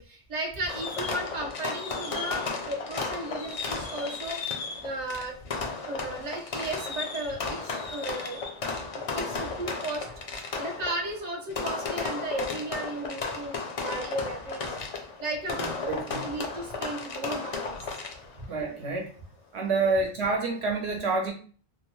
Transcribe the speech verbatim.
Like uh, if you are comparing to the petrol leadership also, uh, uh, like yes, but uh, it's, uh, it's too cost. The car is also costly and the everywhere you need to buy your everything. Like uh, you need to spend more money. Right, right. And uh, charging, coming to the charging